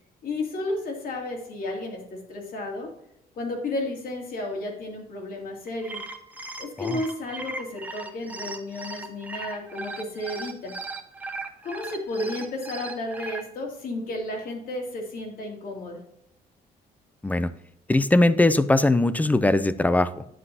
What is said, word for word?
Y solo se sabe si alguien está estresado cuando pide licencia o ya tiene un problema serio. Es que no Oh, es algo que se toque en reuniones ni nada, como que se evita. ¿Cómo se podría empezar a hablar de esto sin que la gente se sienta incómoda? bueno, tristemente eso pasa en muchos lugares de trabajo.